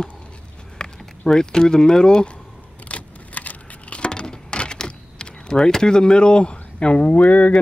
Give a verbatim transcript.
right through the middle, right through the middle, and we're gonna